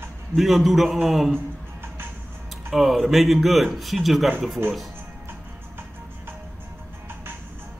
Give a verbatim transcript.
We gonna do the um uh the Megan Good. She just got a divorce.